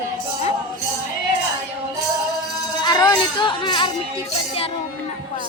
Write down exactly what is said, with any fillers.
Aron ito, na army tipat si aron na kwa.